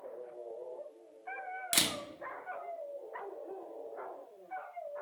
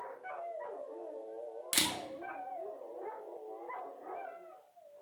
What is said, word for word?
(no speech)